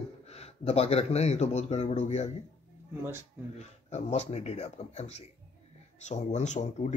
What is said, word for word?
दबा के रखना है, ये तो बहुत गड़बड़ होगी आगे। मस्ट नीडेड मस्ट नीडेड है आपका MC. Song one song to